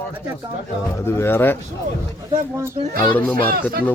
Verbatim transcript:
അത് വേറെ അവിടെ നിന്ന് മാർക്കറ്റിൽ നിന്ന്